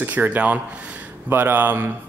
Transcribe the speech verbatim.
secured down. But um,